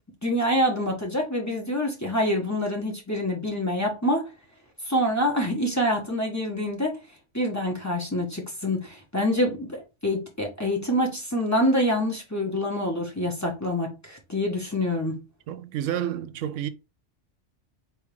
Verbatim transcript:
dünyaya adım atacak ve biz diyoruz ki hayır, bunların hiçbirini bilme, yapma. Sonra iş hayatına girdiğinde birden karşına çıksın. Bence eğitim açısından da yanlış bir uygulama olur yasaklamak diye düşünüyorum. Çok güzel, çok iyi